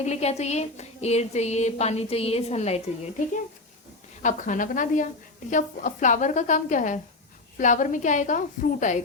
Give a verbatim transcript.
के लिए क्या चाहिए, एयर चाहिए, पानी चाहिए, सनलाइट चाहिए, ठीक है। अब खाना बना दिया, ठीक है। अब फ्लावर का काम क्या है, फ्लावर में क्या आएगा, फ्रूट आएगा।